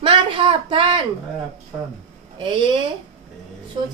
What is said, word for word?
Marhaban. Marhaban. Eh,